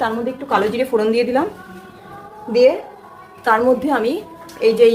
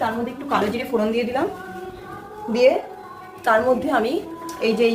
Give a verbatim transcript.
তার মধ্যে একটু কালো জিরে ফোড়ন দিয়ে দিলাম, দিয়ে তার মধ্যে আমি এই যে